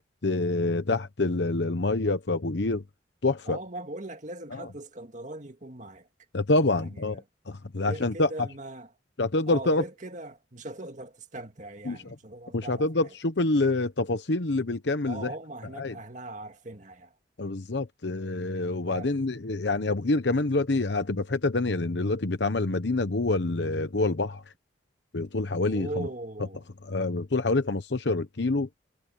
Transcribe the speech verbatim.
آه، تحت ال- ال- الميه في ابو قير، تحفه. اه، ما بقول لك لازم اه حد اسكندراني يكون معاك. طبعا اه. يعني غير عشان ت- كده عشان ما هتقدر اه تعرف. غير كده مش هتقدر تستمتع، مش يعني مش هتقدر مش تعرف هتقدر حاجة. تشوف التفاصيل اللي بالكامل زي اه، هم ما انت هناك عايز. اهلها عارفينها يعني. بالظبط. آه، اه، وبعدين يعني ابو قير كمان دلوقتي هتبقى في حته تانيه، لان دلوقتي بيتعمل مدينه جوه ال- جوه البحر، بطول حوالي خم... اوه، آه، بطول حوالي خمستاشر كيلو.